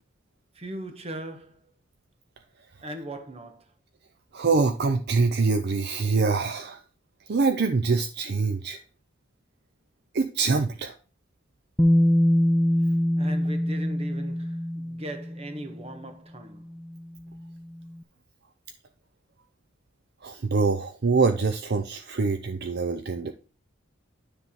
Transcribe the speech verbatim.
future, and whatnot. Oh, completely agree. Yeah. Life didn't just change, it jumped. And we didn't even get any warm up time. Bro, we are just from straight into level ten.